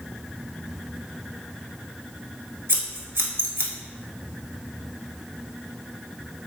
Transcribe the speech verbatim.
(no speech)